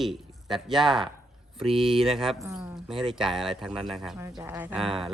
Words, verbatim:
ตัดหญ้าฟรีนะครับไม่ให้ได้จ่ายอะไรทั้งนั้นนะครับไม่ได้จ่ายอะไรทั้งนั้น